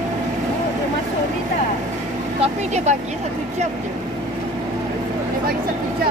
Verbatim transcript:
Oh, dia masuk ni tak? Tapi dia bagi satu jam je. Dia bagi satu jam.